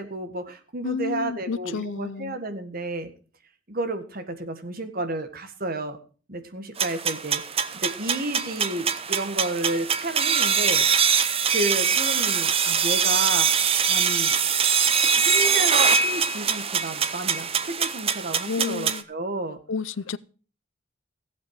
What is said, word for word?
되고 뭐 공부도 해야 음 되고 그렇죠. 이런 걸 해야 되는데 이거를 못하니까 제가 정신과를 갔어요. 근데 정신과에서 이제 이제 이이지 이런 거를 스캔을 했는데 그 선생님이 "아 얘가 많이 힘들어 힘 든 상태다. 많이 약해진 상태다."고 하시더라고요. 오 진짜